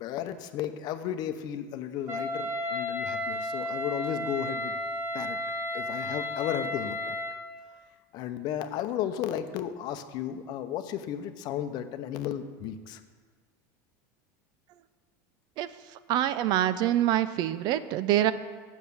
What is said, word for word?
Parrots make every day feel a little lighter and a little happier. So I would always go ahead with parrot if I have ever have to have a pet. And uh, I would also like to ask you, uh, what's your favorite sound that an animal makes? If I imagine my favorite, there are